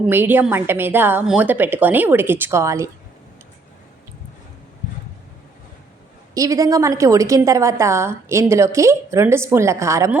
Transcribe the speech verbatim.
Medium మంట మీద మూత పెట్టుకొని ఉడికించుకోవాలి. ఈ విధంగా మనకి ఉడికిన తర్వాత ఇందులోకి రెండు స్పూన్ల కారము,